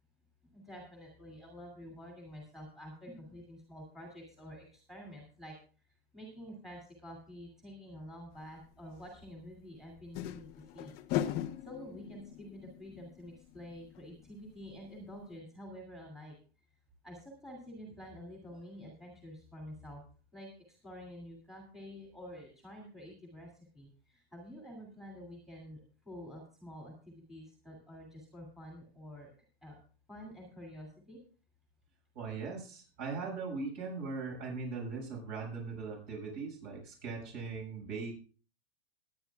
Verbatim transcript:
Definitely, I love rewarding myself after completing small projects or experiments like making a fancy coffee, taking a long bath, or watching a movie I've been meaning to see. Solo weekends give me the freedom to mix play, creativity, and indulgence however I like. I sometimes even plan a little mini adventures for myself, like exploring a new cafe or trying creative recipe. Have you ever planned a weekend full of small activities that are just for fun or uh, fun and curiosity? Why, yes. I had a weekend where I made a list of random little activities like sketching, baking,